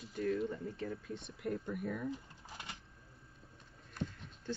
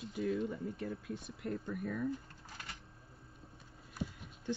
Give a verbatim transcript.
to do, let me get a piece of paper here. This